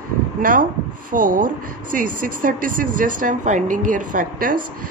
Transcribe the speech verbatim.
Now four, see six thirty-six, just I am finding here factors.